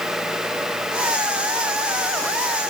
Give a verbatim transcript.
(no speech)